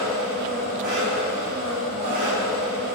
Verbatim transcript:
(no speech)